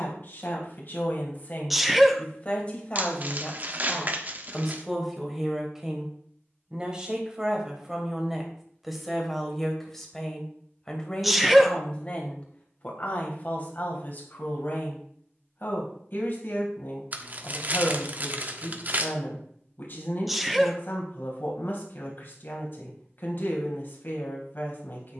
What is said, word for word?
Shout, shout for joy and sing. With thirty thousand at his heart comes forth your hero king. Now shake forever from your neck the servile yoke of Spain, and raise your arms and end, for I, false Alva's cruel reign. Oh, here is the opening of a poem called The Sweet Sermon, which is an interesting example of what muscular Christianity can do in the sphere of verse making.